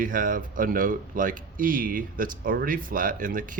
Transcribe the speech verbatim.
we have a note like E that's already flat in the key.